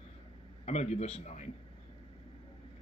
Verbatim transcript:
I'm going to give this a nine.